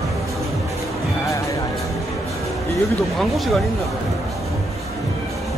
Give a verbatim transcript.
아, 아, 아. 여기도 광고 시간 있나 봐요.